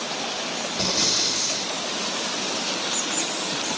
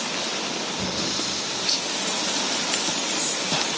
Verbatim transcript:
(no speech)